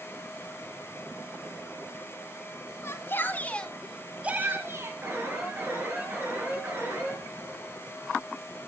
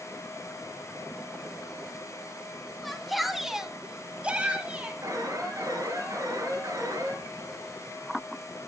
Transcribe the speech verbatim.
(no speech)